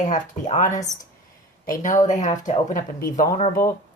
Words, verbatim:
They have to be honest. They know they have to open up and be vulnerable.